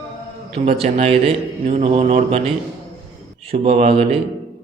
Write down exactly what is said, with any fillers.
ತುಂಬ ಚೆನ್ನಾಗಿದೆ. ನೀವು ನೋಡಿ ಬನ್ನಿ. ಶುಭವಾಗಲಿ.